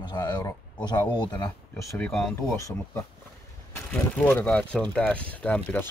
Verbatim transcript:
euro osa uutena, jos se vika on tuossa, mutta me nyt luotetaan, että se on tässä. Tämän pitäisi